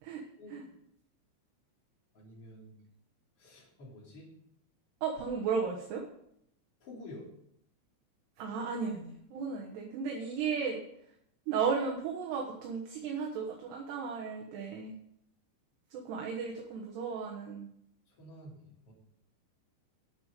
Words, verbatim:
아니면 아 뭐지? 어 방금 뭐라고 했어요? 포구요. 아 아니요 아니요 포구는 아닌데 근데 이게 나오려면 포구가 보통 치긴 하죠. 좀 깜깜할 때 조금 아이들이 조금 무서워하는. 소나기.